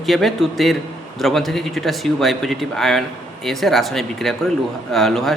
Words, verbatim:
কী হবে, তুতের দ্রবণ থেকে কিছুটা সিউ বাই পজিটিভ আয়ন এসে রাসায়নিক বিক্রিয়া করে লোহা লোহা